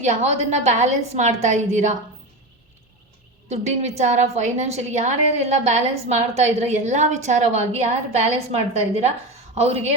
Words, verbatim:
ಯಾವುದನ್ನು ಬ್ಯಾಲೆನ್ಸ್ ಮಾಡ್ತಾ ಇದ್ದೀರಾ? ದುಡ್ಡಿನ ವಿಚಾರ, ಫೈನಾನ್ಷಿಯಲಿ ಯಾರ್ಯಾರೆಲ್ಲ ಬ್ಯಾಲೆನ್ಸ್ ಮಾಡ್ತಾ ಇದ್ದೀರಾ, ಎಲ್ಲ ವಿಚಾರವಾಗಿ ಯಾರು ಬ್ಯಾಲೆನ್ಸ್ ಮಾಡ್ತಾ ಇದ್ದೀರಾ ಅವರಿಗೆ